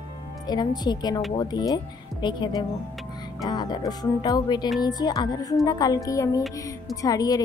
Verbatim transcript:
এরকম ছেঁকে নেবো, দিয়ে রেখে দেবো। আদা রসুনটাও বেটে নিয়েছি। আদা রসুনটা কালকেই আমি ছাড়িয়ে